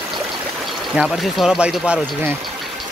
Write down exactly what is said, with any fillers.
यहाँ पर से सौरभ भाई तो पार हो चुके हैं।